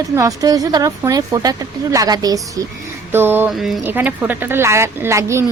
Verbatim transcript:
একটু নষ্ট হয়েছে, তারপর ফোনের প্রোটেক্টরটা একটু লাগাতে এসেছি। তো এখানে প্রোটেক্টরটা লাগা লাগিয়ে